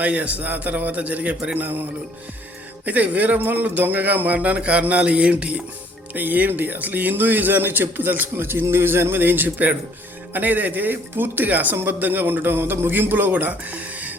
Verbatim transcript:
చేస్తుంది, ఆ తర్వాత జరిగే పరిణామాలు. అయితే వీరమ్మలు దొంగగా మారడానికి కారణాలు ఏంటి ఏంటి అసలు హిందూయిజాన్ని చెప్పదలుచుకున్నచ్చు, హిందూయిజాన్ని మీద ఏం చెప్పాడు అనేది అయితే పూర్తిగా అసంబద్ధంగా ఉండటం వల్ల ముగింపులో కూడా